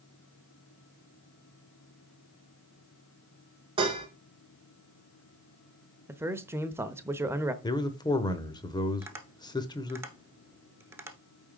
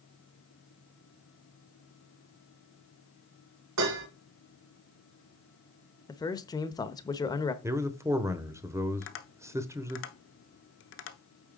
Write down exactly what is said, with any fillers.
The first dream thoughts, which are unrecognized. They were the forerunners of those sisters of